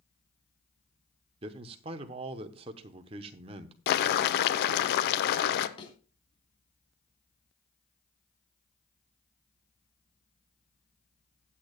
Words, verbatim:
Yet in spite of all that such a vocation meant,